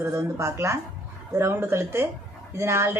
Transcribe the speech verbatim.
வந்து பார்க்கலாம். இது ரவுண்டு கழுத்து. இது நான் ஆல்ரெடி